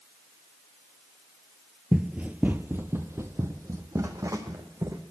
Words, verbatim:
(no speech)